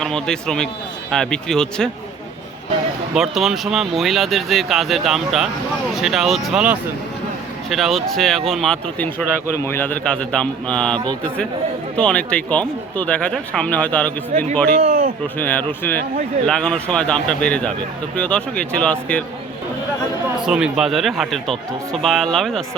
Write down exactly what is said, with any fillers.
টাকার মধ্যেই শ্রমিক বিক্রি হচ্ছে। বর্তমান সময় মহিলাদের যে কাজের দামটা সেটা হচ্ছে, ভালো আছেন, সেটা হচ্ছে এখন মাত্র তিনশো টাকা করে মহিলাদের কাজের দাম বলতেছে, তো অনেকটাই কম। তো দেখা যাক সামনে হয়তো আরও কিছুদিন পরই রসুন রসুনে লাগানোর সময় দামটা বেড়ে যাবে। তো প্রিয় দর্শক, এই ছিল আজকের শ্রমিক বাজারে হাটের তথ্য। সো বাই, আল্লাহ হাফেজ।